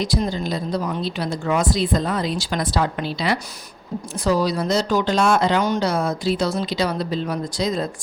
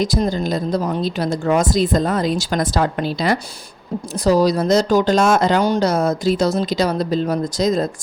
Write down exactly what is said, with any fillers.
ஜெயச்சந்திரன்லேருந்து வாங்கிட்டு வந்த க்ராசரிஸ் எல்லாம் அரேஞ்ச் பண்ண ஸ்டார்ட் பண்ணிட்டேன். ஸோ இது வந்து டோட்டலாக அரவுண்ட் த்ரீ தௌசண்ட் கிட்ட வந்து பில் வந்துச்சு. இதில்